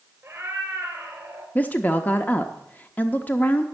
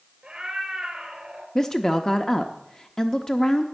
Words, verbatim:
Mister Bell got up and looked around